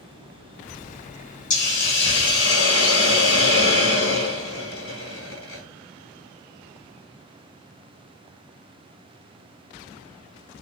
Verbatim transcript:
(no speech)